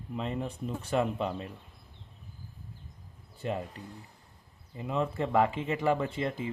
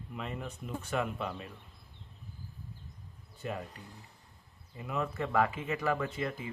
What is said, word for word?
Minus નુકસાન પામેલ ચાર ટીવી. એનો અર્થ કે બાકી કેટલા બચ્યા ટીવી?